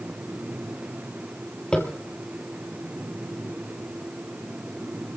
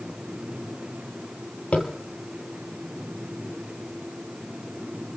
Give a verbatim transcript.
(no speech)